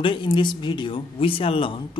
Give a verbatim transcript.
Today in this video we shall learn to